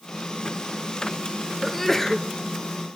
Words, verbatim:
(no speech)